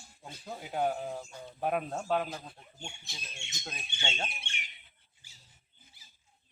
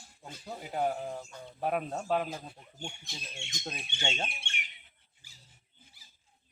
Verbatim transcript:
অংশ, এটা বারান্দা, বারান্দার মতো একটু মসজিদের ভিতরে একটু জায়গা।